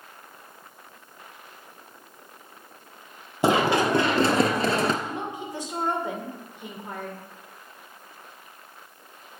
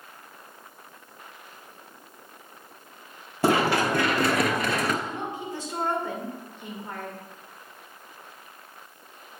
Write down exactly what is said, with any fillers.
You won't keep the store open? He inquired.